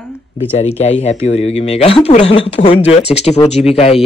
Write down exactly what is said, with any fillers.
बेचारी क्या ही हैप्पी हो रही होगी। मेरा पुराना फोन जो है सिक्सटी फोर जीबी का है,